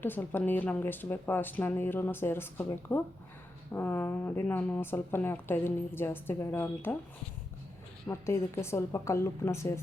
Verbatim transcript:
ಸ್ವಲ್ಪ ನೀರು ನಮ್ಗೆ ಎಷ್ಟು ಬೇಕೋ ಅಷ್ಟನ್ನ ನೀರನ್ನು ಸೇರಿಸ್ಕೋಬೇಕು. ನೋಡಿ ನಾನು ಸ್ವಲ್ಪನೇ ಹಾಕ್ತಾಯಿದ್ದೀನಿ, ನೀರು ಜಾಸ್ತಿ ಬೇಡ ಅಂತ. ಮತ್ತು ಇದಕ್ಕೆ ಸ್ವಲ್ಪ ಕಲ್ಲುಪ್ಪನ್ನ ಸೇರಿಸಿ